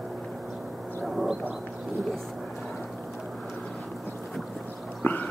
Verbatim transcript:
なるほど、いいです。